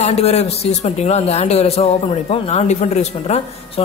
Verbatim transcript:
Antivirus use பண்ணுறீங்களோ அந்த ஆன்டிவைரஸை open பண்ணிப்போம். நான் டிஃபெண்டர் யூஸ் பண்ணுறேன். ஸோ